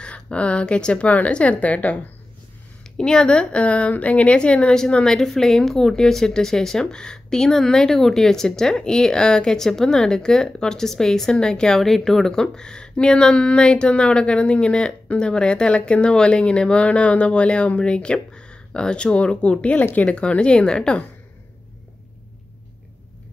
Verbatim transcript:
കെച്ചപ്പാണ് ചേർത്തത് കേട്ടോ. ഇനി അത് എങ്ങനെയാണ് ചെയ്യുന്നതെന്ന് വെച്ചാൽ നന്നായിട്ട് ഫ്ലെയിം കൂട്ടി വെച്ചിട്ട് ശേഷം തീ നന്നായിട്ട് കൂട്ടി വെച്ചിട്ട് ഈ കെച്ചപ്പ് നടുക്ക് കുറച്ച് സ്പേസ് ഉണ്ടാക്കി അവിടെ ഇട്ട് കൊടുക്കും. ഇനി അത് നന്നായിട്ടൊന്ന് അവിടെ കിടന്ന് ഇങ്ങനെ എന്താ പറയുക തിളയ്ക്കുന്ന പോലെ ഇങ്ങനെ ബേൺ ആവുന്ന പോലെ ആകുമ്പോഴേക്കും ചോറ് കൂട്ടി ഇളക്കിയെടുക്കുകയാണ് ചെയ്യുന്നത് കേട്ടോ.